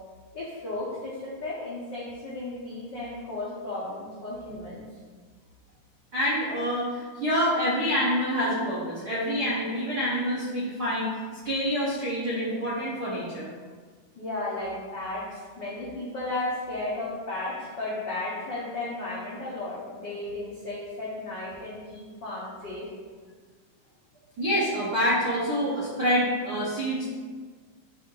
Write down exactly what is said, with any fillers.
If frogs disappear, insects will increase and cause problems for humans. And uh, here every animal has a purpose. Every animal, even animals we find scary or strange and important for nature. Yeah, like bats. Many people are scared of bats, but bats help the environment a lot. They eat insects at night and keep farms safe. Yes, uh, bats also spread uh, seeds